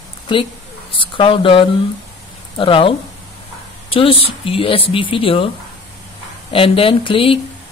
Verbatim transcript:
click scroll down around, choose U S B video, and then click